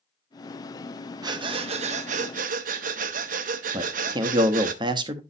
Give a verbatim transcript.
Like, can't we go a little faster?